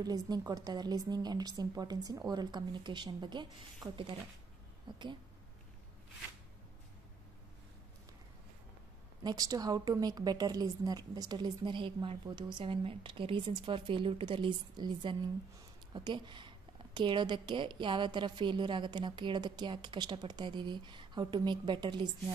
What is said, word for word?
Listening ಕೊಡ್ತಾ ಇದ್ದಾರೆ, listening and it's importance in oral communication ಬಗ್ಗೆ ಕೊಟ್ಟಿದ್ದಾರೆ. Okay, next how to make better listener, ಬೆಸ್ಟರ್ listener ಹೇಗೆ ಮಾಡ್ಬೋದು, seven ಮಿನಿಟ್ಗೆ reasons for failure to the ಲಿಸ್ listening. Okay, ಕೇಳೋದಕ್ಕೆ ಯಾವ ಥರ ಫೇಲ್ಯೂರ್ ಆಗುತ್ತೆ, ನಾವು ಕೇಳೋದಕ್ಕೆ ಯಾಕೆ ಕಷ್ಟಪಡ್ತಾ ಇದ್ದೀವಿ, how to make better listener.